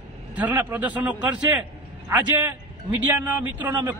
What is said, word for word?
ધરણા પ્રદર્શનો કરશે। આજે મીડિયાના મિત્રોનો અમે